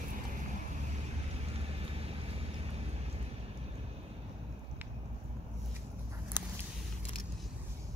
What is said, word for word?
(no speech)